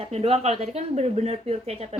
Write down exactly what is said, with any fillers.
kecapnya doang. Kalau tadi kan bener-bener pure kecapnya